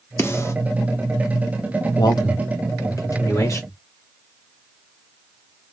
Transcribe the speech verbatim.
Walton, in continuation.